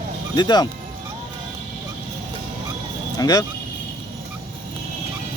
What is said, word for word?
Dito. Anggap.